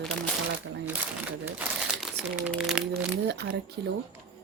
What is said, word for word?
மசாலாக்கெல்லாம் use பண்ணுறது. So இது வந்து அரை கிலோ